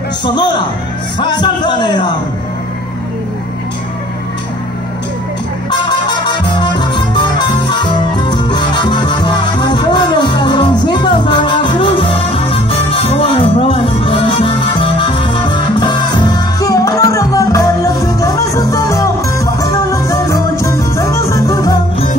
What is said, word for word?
Sonora Santanera. A todos los cabroncitos de Veracruz, ¿cómo nos roban el corazón? Quiero recordar lo que ya me sucedió.